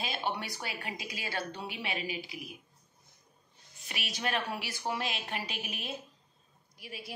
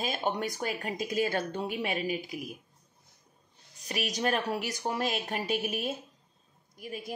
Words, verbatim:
है। अब मैं इसको एक घंटे के लिए रख दूंगी मैरिनेट के लिए। फ्रीज में रखूंगी इसको मैं एक घंटे के लिए। ये देखिए